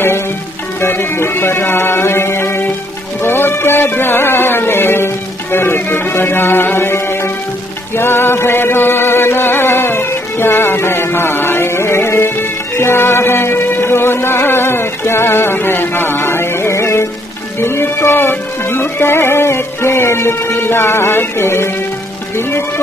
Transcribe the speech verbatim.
दर्द पराए, वो क्या जाने दर्द पराए। क्या है रोना क्या है हाय, क्या है रोना क्या है हाय। दिल को झूठे खेल खिला के दिल को